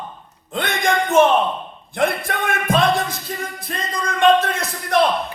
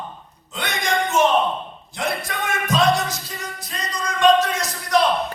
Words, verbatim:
의견과 열정을 반영시키는 제도를 만들겠습니다.